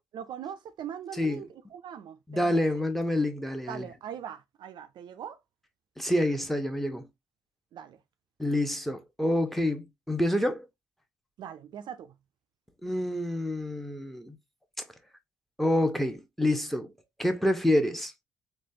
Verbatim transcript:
¿Lo conoces? Te mando el sí. link y jugamos. Dale, mándame el link, dale, dale. Dale, ahí va, ahí va. ¿Te llegó? Sí, ahí está, ya me llegó. Dale. Listo. Ok, ¿empiezo yo? Dale, empieza tú. Mm. Ok, listo. ¿Qué prefieres?